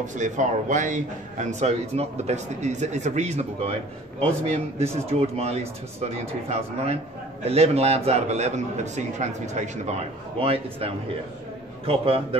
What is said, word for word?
Obviously far away, and so it's not the best. It's a, it's a reasonable guide. Osmium, this is George Miley's study in two thousand nine. eleven labs out of eleven have seen transmutation of iron. Why? It's down here. Copper, there